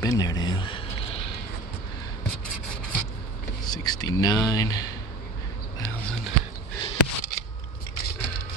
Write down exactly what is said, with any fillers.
Been there, Dan. sixty-nine thousand.